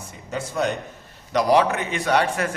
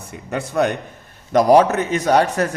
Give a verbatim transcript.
That's why the water is acts as